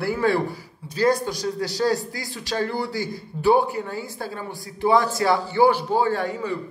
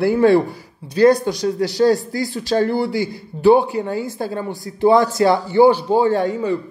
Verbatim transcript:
da imaju dvjesto šezdeset šest tisuća ljudi, dok je na Instagramu situacija još bolja, imaju